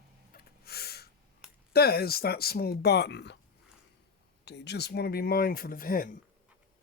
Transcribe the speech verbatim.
There's that small button. Do you just want to be mindful of him?